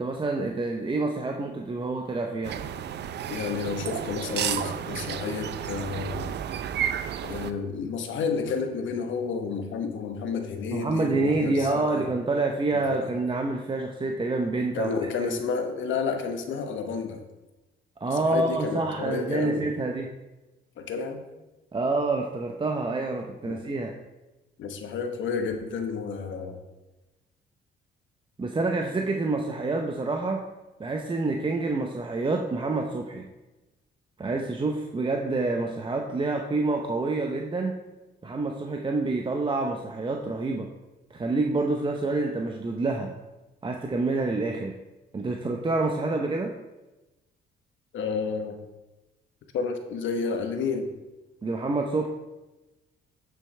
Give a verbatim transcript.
أنت مثلًا أنت إيه مسرحيات ممكن تبقى هو طلع فيها؟ يعني لو شُفت مثلًا مسرحية آآ المسرحية اللي كانت ما بينه هو ومحم ومحمد محمد هنيدي هنيدي وناس آه، اللي كان طالع فيها كان عامل فيها شخصية تقريبًا بنت كان أو كان اسمها لا، لأ، كان اسمها ألاباندا. المسرحية دي آه كانت صح، أنا إزاي كوميديا نسيتها دي؟ فاكرها؟ آه أنا افتكرتها أيوه أنا كنت ناسيها. مسرحية قوية جدًا و بس أنا كان في سكة المسرحيات بصراحة باحس إن كينج المسرحيات محمد صبحي. عايز تشوف بجد مسرحيات ليها قيمة قوية جدا، محمد صبحي كان بيطلع مسرحيات رهيبة تخليك برضو في نفس الوقت انت مشدود لها، عايز تكملها للآخر. انت اتفرجت على مسرحيات قبل كده؟ آآ اتفرّجت زي لمين؟ لمحمد صبحي.